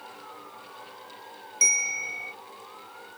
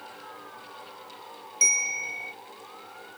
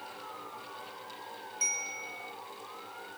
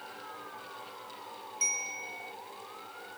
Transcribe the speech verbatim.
(no speech)